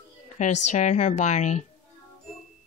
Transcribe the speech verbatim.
Krista and her Barney.